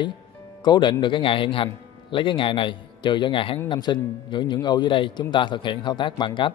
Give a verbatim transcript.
cố định được cái ngày hiện hành, lấy cái ngày này trừ cho ngày tháng năm sinh, những những ô dưới đây chúng ta thực hiện thao tác bằng cách